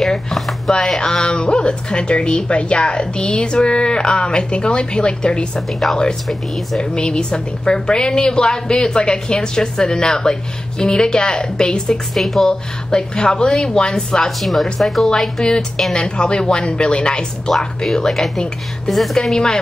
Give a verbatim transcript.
here. But um whoa, that's kind of dirty. But yeah, these were um I think I only paid like thirty something dollars for these, or maybe something, for brand new black boots. Like, I can't stress it enough. Like, you need to get basic staple, like probably one slouchy motorcycle like boot, and then probably one really nice black boot. Like, I think this is gonna be my